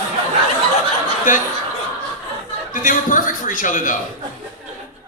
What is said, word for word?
that, that they were perfect for each other, though.